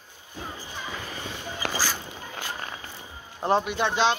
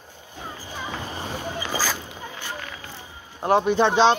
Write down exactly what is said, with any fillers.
चलो पीछे हट जा।